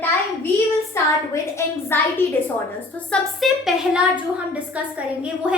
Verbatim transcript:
Time we will start with anxiety disorders. तो सबसे पहला जो हम डिस्कस करेंगे वो है